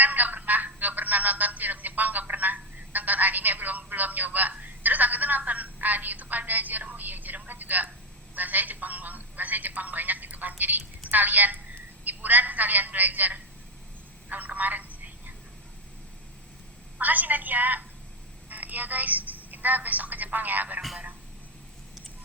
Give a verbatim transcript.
kan nggak pernah nggak pernah nonton film Jepang, nggak pernah nonton anime, belum belum nyoba. Terus aku tuh nonton uh, di YouTube ada Jerem, oh iya Jerem kan juga bahasanya Jepang bahasa Jepang banyak gitu kan, jadi sekalian hiburan sekalian belajar tahun kemarin kayaknya. Makasih Nadia. Uh, iya guys, kita besok ke Jepang ya bareng-bareng.